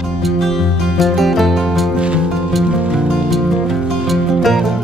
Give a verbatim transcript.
(no speech)